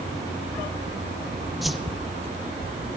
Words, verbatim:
(no speech)